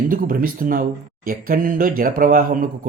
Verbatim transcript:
ఎందుకు భ్రమిస్తున్నావు? ఎక్కడి నుండో జలప్రవాహమునకు